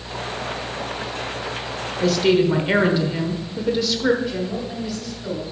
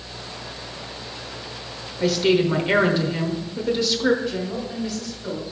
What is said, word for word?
I stated my errand to him with a description. General and Missus Phillips